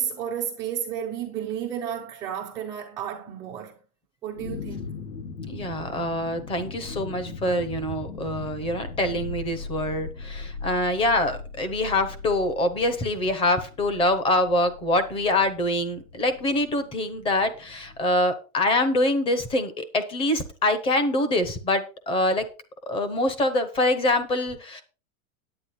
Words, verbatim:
or a space where we believe in our craft and our art more. What do you think? Yeah, uh, thank you so much for you know uh, you know telling me this word. Uh, yeah, we have to obviously we have to love our work, what we are doing. Like we need to think that uh, I am doing this thing. At least I can do this. But uh, like uh, most of the, for example,